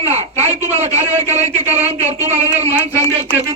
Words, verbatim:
काय तुम्हाला कार्यवाही करायची करा, जर तुम्हाला जर मान सांगेल